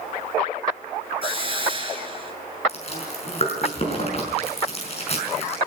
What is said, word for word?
(no speech)